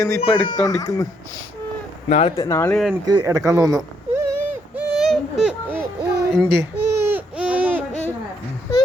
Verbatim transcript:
ഇപ്പൊ എടുത്തോണ്ടിരിക്കുന്നു. നാളത്തെ നാളെ എനിക്ക് എടുക്കാൻ തോന്നുന്നു.